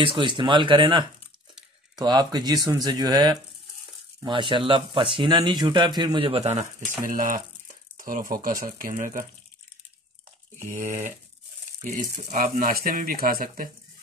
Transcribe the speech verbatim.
इसको इस्तेमाल करें ना तो आपके जिस्म से जो है माशाल्लाह पसीना नहीं छूटा फिर मुझे बताना। बिस्मिल्लाह, थोड़ा फोकस है कैमरे का। ये ये इस आप नाश्ते में भी खा सकते हैं।